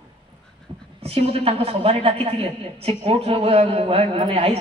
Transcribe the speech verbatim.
सी मत सभारे डाकी से कोर्ट माने